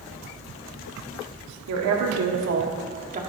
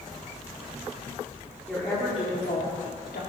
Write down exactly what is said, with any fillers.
Your ever beautiful